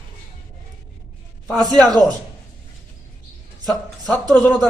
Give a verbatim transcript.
পাঁচই আগস্ট ছাত্র জনতা